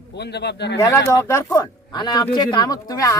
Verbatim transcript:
कोण जबाबदार, त्याला जबाबदार कोण? आणि आमचे काम तुम्ही